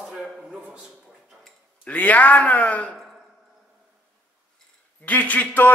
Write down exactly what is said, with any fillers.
Nu vă suportă. Liană, ghicitor.